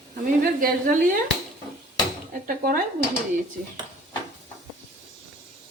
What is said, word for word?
আমি এবার গ্যাস জ্বালিয়ে একটা কড়াই বসিয়ে দিয়েছি।